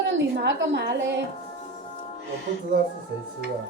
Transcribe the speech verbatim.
那你拿干嘛嘞？我不知道是谁吃的。